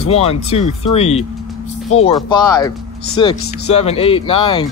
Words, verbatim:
One, two, three, four, five, six, seven, eight, nine.